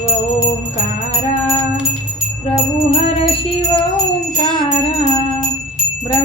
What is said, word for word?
Omkara प्रभु हर Shiv Omkara